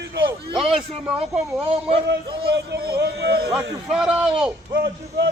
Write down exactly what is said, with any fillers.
Dawe sema huko muomwe wa kifarao.